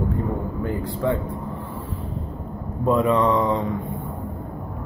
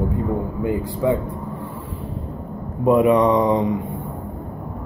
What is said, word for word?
people may expect. But um